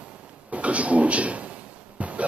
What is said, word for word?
Категория.